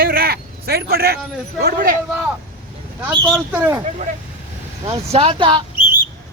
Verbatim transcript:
side ಕೊಡ್ರಿ ನೋಡ್ಬಿಡಿ ನಾನು ತೋರಿಸ್ತೀನಿ ನಾನು ಶಾಟ